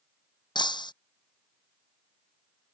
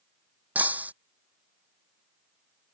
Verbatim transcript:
(no speech)